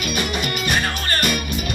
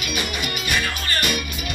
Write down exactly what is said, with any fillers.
(no speech)